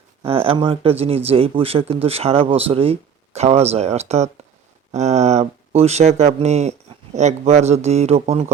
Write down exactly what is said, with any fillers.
এমন একটা জিনিস যে এই পুঁই শাক কিন্তু সারা বছরই খাওয়া যায়, অর্থাৎ পুঁই শাক আপনি একবার যদি রোপণ